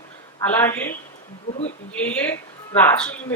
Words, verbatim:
అలాగే గురువు ఏ ఏ రాశుల్ని